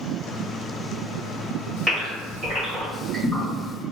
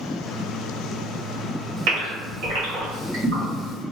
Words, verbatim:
(no speech)